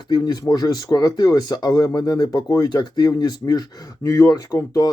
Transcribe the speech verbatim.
активність може і скоротилася, але мене непокоїть активність між Нью-Йорком та